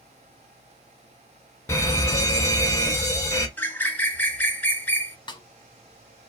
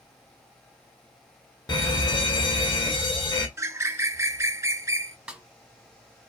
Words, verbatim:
(no speech)